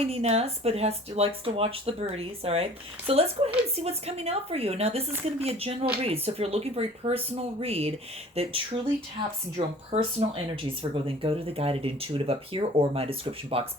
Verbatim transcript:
nest, but has to likes to watch the birdies. All right. So let's go ahead and see what's coming out for you. Now, this is going to be a general read. So if you're looking for a personal read that truly taps into your own personal energies, Virgo, then go to the guided intuitive up here or my description box